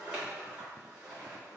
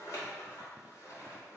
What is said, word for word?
(no speech)